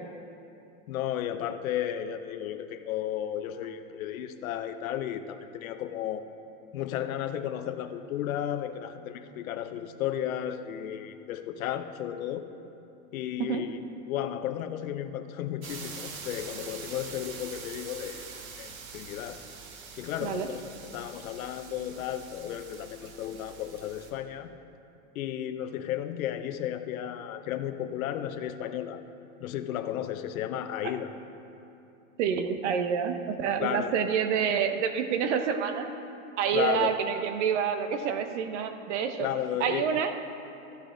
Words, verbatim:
No, y aparte, ya te digo, yo que tengo, yo soy periodista y tal, y también tenía como muchas ganas de conocer la cultura, de que la gente me explicara sus historias y de escuchar, sobre todo. Ujú. Y, buah, me acuerdo una cosa que me impactó muchísimo de cuando conocimos este grupo que te digo de en Trinidad. Que claro, Vale. nosotros estábamos hablando, tal, obviamente también nos preguntaban por cosas de España y nos dijeron que allí se hacía, que era muy popular una serie española, no sé si tú la conoces, que se llama Aída. Sí, Aida. O sea, la Claro, serie de, de mis fines de semana. Aida, claro, Que no hay quien viva, lo que se avecina. De hecho, claro. hay Y, una.